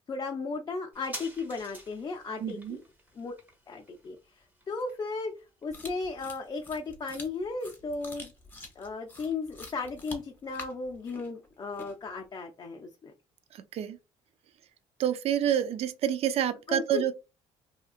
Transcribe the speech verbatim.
थोड़ा मोटा आटे की बनाते हैं, आटे की, मोटे आटे की। तो फिर उसमें एक वाटी पानी है तो तीन साढ़े तीन जितना वो गेहूँ का आटा आता है उसमें। ओके। तो फिर जिस तरीके से आपका तो उनको जो